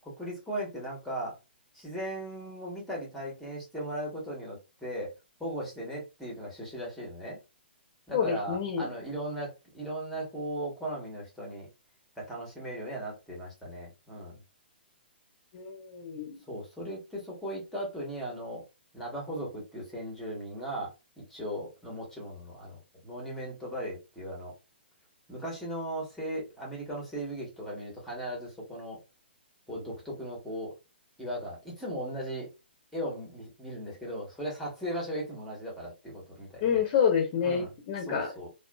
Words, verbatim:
国立公園ってなんか自然を見たり体験してもらうことによって保護してねっていうのが趣旨らしいのね。だから、ね、あのいろんないろんなこう好みの人にが楽しめるようにはなっていましたね。うん。うんそうそれってそこ行った後にあのナバホ族っていう先住民が一応の持ち物のあのモニュメントバレーっていうあの昔のアメリカの西部劇とか見ると必ずそこのこう独特のこう岩がいつも同じ絵を 見, 見るんですけどそれは撮影場所がいつも同じだからっていうことみたいで、うん、そうですね、うん、なんかそうそう